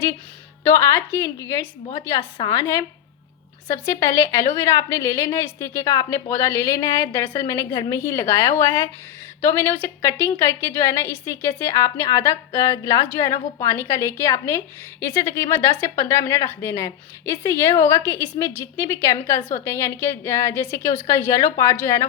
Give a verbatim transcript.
जी। तो आज के इंग्रेडिएंट्स बहुत ही आसान है। सबसे पहले एलोवेरा आपने ले लेना है, इस तरीके का आपने पौधा ले लेना है। दरअसल मैंने घर में ही लगाया हुआ है, तो मैंने उसे कटिंग करके जो है ना इस तरीके से आपने आधा गिलास जो है ना वो पानी का लेके आपने इसे तकरीबन दस से पंद्रह मिनट रख देना है। इससे ये होगा कि इसमें जितने भी केमिकल्स होते हैं, यानी कि जैसे कि उसका येलो पार्ट जो है ना